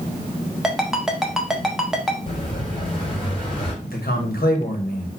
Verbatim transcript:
The common Claiborne mean.